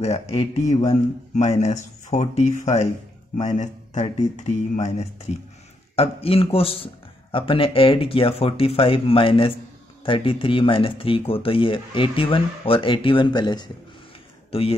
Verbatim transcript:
गया eighty one minus forty five minus thirty three minus three. अब इनको अपने ऐड किया forty five minus thirty three minus three को, तो ये एटी वन और एटी वन पहले से, तो ये